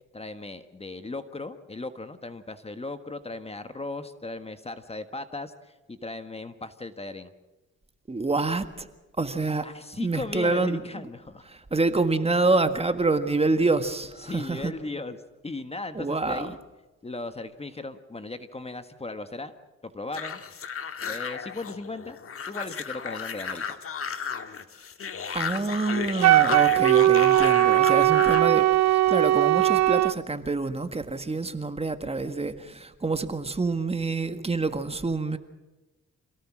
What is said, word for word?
tráeme de locro, el locro, ¿no? Tráeme un pedazo de locro, tráeme arroz, tráeme zarza de patas y tráeme un pastel tallarín. ¿What? O sea, Así comía el mezclaron. americano. O sea, el combinado acá, pero nivel Dios. Sí, nivel Dios. Y nada, entonces de ahí Wow. los arequipeños dijeron, bueno, ya que comen así por algo será, lo probaron. Eh, cincuenta cincuenta, igual se quedó con el nombre de América. Ah, ok, ok, entiendo. O sea, es un tema de... Claro, como muchos platos acá en Perú, ¿no? Que reciben su nombre a través de cómo se consume, quién lo consume.